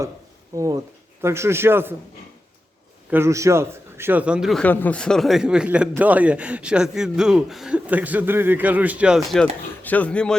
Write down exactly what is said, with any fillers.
От. Так що зараз, кажу, зараз, зараз Андрюха ну, в сараї виглядає, зараз іду. Так що, друзі, кажу, зараз, зараз, зараз знімаю.